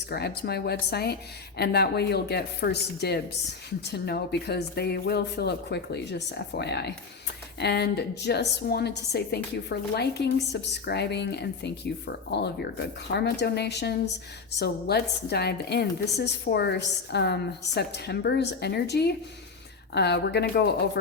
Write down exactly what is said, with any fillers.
subscribe to my website, and that way you'll get first dibs to know, because they will fill up quickly, just F Y I. And just wanted to say thank you for liking, subscribing, and thank you for all of your good karma donations. So let's dive in. This is for um, September's energy. Uh, we're going to go over